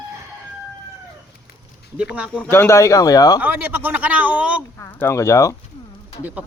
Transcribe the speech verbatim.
Hindi pa nga ako nakanaog. Diyan dahil ka ngayaw? Oo, hindi pa ako nakanaog. Kaon ka jaw? Hindi pa ako